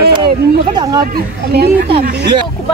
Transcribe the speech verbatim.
Eh, mo ka ngapi. Kami ang tabi.